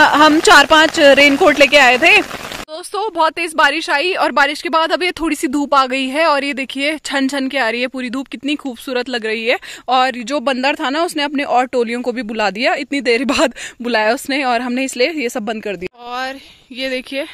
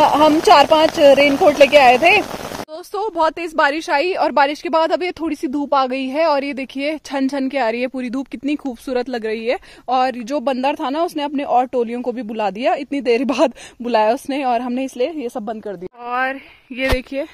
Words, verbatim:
हम चार पांच रेनकोट लेके आए थे। दोस्तों बहुत तेज बारिश आई और बारिश के बाद अब ये थोड़ी सी धूप आ गई है और ये देखिए छन छन के आ रही है पूरी धूप, कितनी खूबसूरत लग रही है। और जो बंदर था ना उसने अपने और टोलियों को भी बुला दिया, इतनी देर बाद बुलाया उसने और हमने इसलिए ये सब बंद कर दिया। और ये देखिए